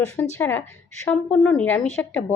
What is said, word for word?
রসুন ছাড়া সম্পূর্ণ নিরামিষ একটা